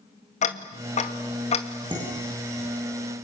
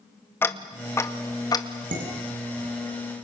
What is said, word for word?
(no speech)